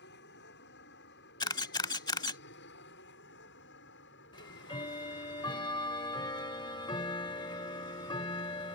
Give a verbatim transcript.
(no speech)